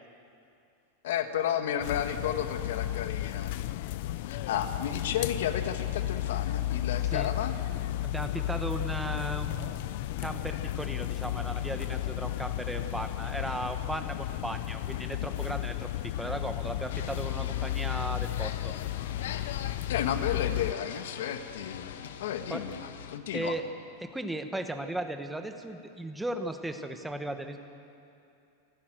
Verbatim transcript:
Eh, però me la ricordo perché era carina. Ah, mi dicevi che avete affittato il van, il sì. caravan? Abbiamo affittato un, uh, un camper piccolino, diciamo, era una via di mezzo tra un camper e un van. Era un van con un bagno, quindi né troppo grande né troppo piccolo, era comodo, l'abbiamo affittato con una compagnia del posto. È una bella idea, in effetti. Vabbè, dimmi, continua. E, e quindi poi siamo arrivati all'Isola del Sud, il giorno stesso che siamo arrivati all'Isola